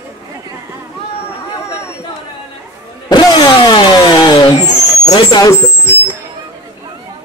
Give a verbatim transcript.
Right out.